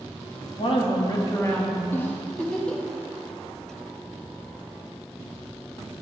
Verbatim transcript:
One of them ripped around.